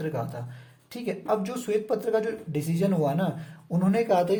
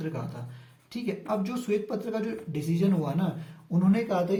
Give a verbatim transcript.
पत्र कहा था। ठीक है, अब जो श्वेत पत्र का जो डिसीजन हुआ ना, उन्होंने कहा था